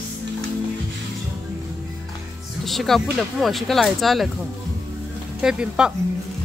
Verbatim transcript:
这是搞不了，不我是个来着了可，这边包。